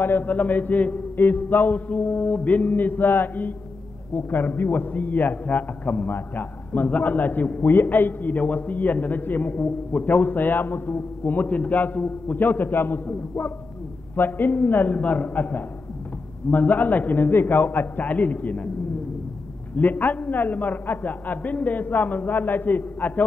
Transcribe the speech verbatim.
alaihi wasallam yace istausu bin nisa'i, ku karbi wasiyata akan mata. manzo Allah ce ku yi aiki da wasiyyan da nace muku, ku tausaya musu, ku mutunta su, ku kyautata musu. fa innal mar'ata, manzo Allah kenan zai kawo at-ta'lil kenan, li'anna al-mar'ata, abinda yasa manzo Allah ce a